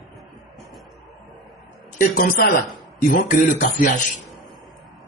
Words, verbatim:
Et comme ça, là, ils vont créer le cafouillage.